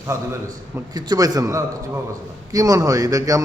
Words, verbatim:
হ্যাঁ দিবে গেছে কিচ্ছু পাইছেন না কিছু পাওয়া গেছে কি মনে হয় এটা